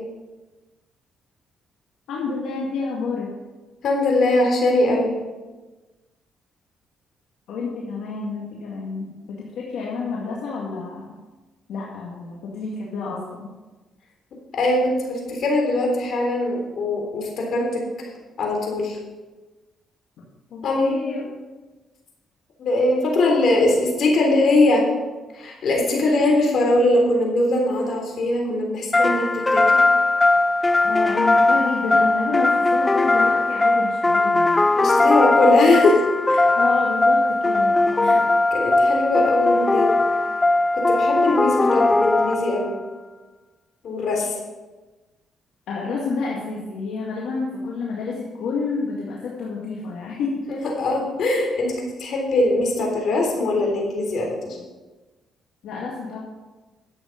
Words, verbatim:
الحمد لله، انت ايه اخبارك؟ الحمد لله، وحشاني قوي. وانت كمان وانت كمان بتفتكري ايام المدرسه ولا لا ما كنتش بتحبيها اصلا؟ ايوه، كنت بفتكرها دلوقتي حالا و- وافتكرتك على طول. أم اوكي. فاكرة الاستيكة اللي هي الاستيكة اللي هي بالفراولة اللي كنا بنفضل نقطع فيها، كنا بنحسبها انها بتتاكل. انا انا بحبها جدا، انا تقريبا لو شفتها لغايه دلوقتي عادي مش هجيبها يعني. بشتريها واكلها. اه بالظبط كده. كانت حلوة قوي بجد. كنت بحب الميس بتاعت الانجليزي قوي، والرسم. آه، الرسم ده اساسي، هي غالبا في كل مدارس الكون بتبقى ست لطيفه يعني. اه، انت كنت بتحبي الميس بتاعت الرسم ولا الانجليزي اكتر؟ لا رسم طبعا.